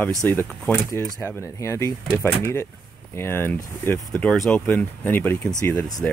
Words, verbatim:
Obviously the point is having it handy if I need it, and if the door's open, anybody can see that it's there.